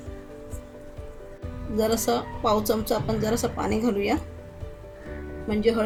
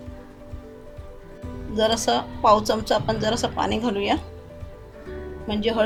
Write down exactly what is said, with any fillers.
जरासा पाव चमचा आपण जरासा पाणी घालूया, म्हणजे हळद